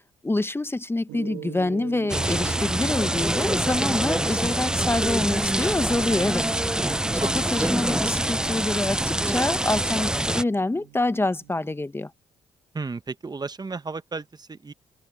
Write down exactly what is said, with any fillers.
Ulaşım seçenekleri güvenli ve erişilebilir olduğunda zamanla özel araç sahibi olma isteği azalıyor, evet. Toplu taşıma ve bisiklet türleri arttıkça alternatiflere yönelmek daha cazip hale geliyor. Hımm, peki ulaşım ve hava kalitesi iyi